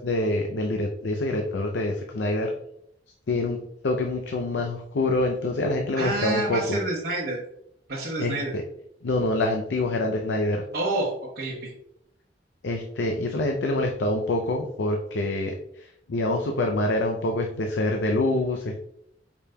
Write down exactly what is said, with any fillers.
de, del direct- de ese director de Zack Snyder tiene un toque mucho más oscuro, entonces a la gente le molestaba un Ah, va a ser poco. de Snyder. Va a ser de Snyder. Este, no, no, las antiguas eran de Snyder. Oh, ok, ok. Este, y eso a la gente le molestaba un poco porque, digamos, Superman era un poco este ser de luz,